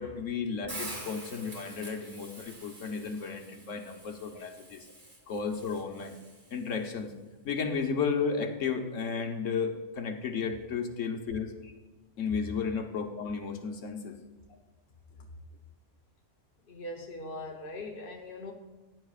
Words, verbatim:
But we lack is constant reminder that emotionally fulfillment isn't guaranteed by numbers or messages, calls or online interactions. We can visible, active, and uh, connected yet to still feels invisible in a profound emotional senses. Yes, you are right. And you know,